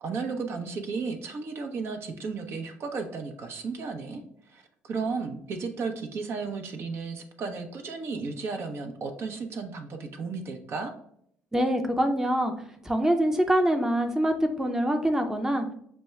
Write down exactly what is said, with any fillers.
아날로그 방식이 창의력이나 집중력에 효과가 있다니까 신기하네. 그럼 디지털 기기 사용을 줄이는 습관을 꾸준히 유지하려면 어떤 실천 방법이 도움이 될까? 네, 그건요. 정해진 시간에만 스마트폰을 확인하거나